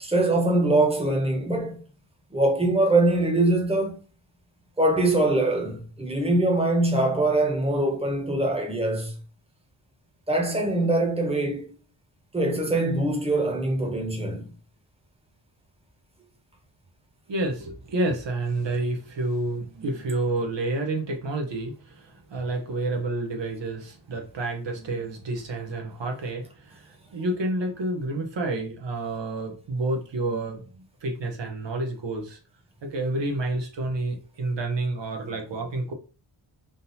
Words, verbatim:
Stress often blocks learning, but walking or running reduces the cortisol level, leaving your mind sharper and more open to the ideas. That's an indirect way to exercise boost your earning potential. Yes, yes, and uh, if you if you layer in technology uh, like wearable devices that track the steps, distance, and heart rate, you can like uh, gramify uh, both your fitness and knowledge goals. Like every milestone in, in running or like walking